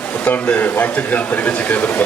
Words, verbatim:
புத்தாண்டு வாழ்த்துக்கள் தெரிவிச்சுக்க விரும்புகிறேன்.